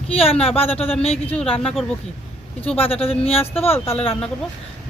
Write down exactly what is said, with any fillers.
কি রান্না বাজার টাজার নেই কিছু, রান্না করবো কি? কিছু বাজার টাজার নিয়ে আসতে বল, তাহলে রান্না করবো।